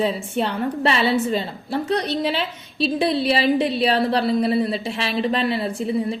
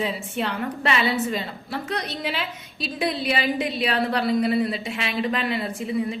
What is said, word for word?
യാ നമുക്ക് ബാലൻസ് വേണം. നമുക്ക് ഇങ്ങനെ ഉണ്ട് ഇല്ല ഉണ്ട് ഇല്ല എന്ന് പറഞ്ഞ് ഇങ്ങനെ നിന്നിട്ട് ഹാങ്ഡ് മാൻ എനർജിയിൽ നിന്നിട്ട്